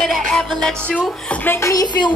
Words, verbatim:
That ever let you make me feel